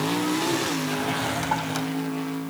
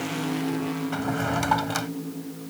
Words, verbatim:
(no speech)